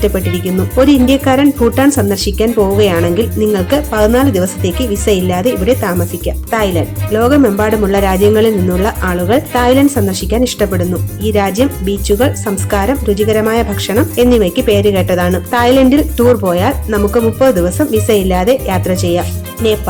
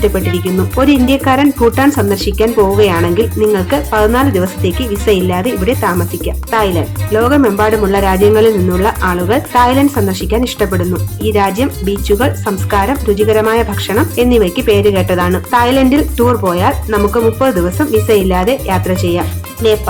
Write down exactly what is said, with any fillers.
പ്പെട്ടിരിക്കുന്നു. ഒരു ഇന്ത്യക്കാരൻ ഭൂട്ടാൻ സന്ദർശിക്കാൻ പോവുകയാണെങ്കിൽ നിങ്ങൾക്ക് പതിനാല് ദിവസത്തേക്ക് വിസ ഇല്ലാതെ ഇവിടെ താമസിക്കാം. തായ്ലൻഡ്. ലോകമെമ്പാടുമുള്ള രാജ്യങ്ങളിൽ നിന്നുള്ള ആളുകൾ തായ്ലൻഡ് സന്ദർശിക്കാൻ ഇഷ്ടപ്പെടുന്നു. ഈ രാജ്യം ബീച്ചുകൾ, സംസ്കാരം, രുചികരമായ ഭക്ഷണം എന്നിവയ്ക്ക് പേരുകേട്ടതാണ്. തായ്ലൻഡിൽ ടൂർ പോയാൽ നമുക്ക് മുപ്പത് ദിവസം വിസ ഇല്ലാതെ യാത്ര ചെയ്യാം. നേപ്പാൾ.